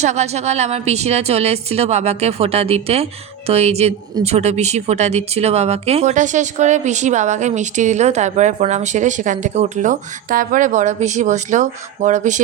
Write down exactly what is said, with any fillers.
সকাল সকাল আমার পিসিরা চলে এসেছিল বাবাকে ফোঁটা দিতে। তো এই যে ছোট পিসি ফোঁটা দিচ্ছিল বাবাকে। ফোঁটা শেষ করে পিসি বাবাকে মিষ্টি দিল, তারপরে প্রণাম সেরে সেখান থেকে উঠলো। তারপরে বড় পিসি বসলো। বড় পিসি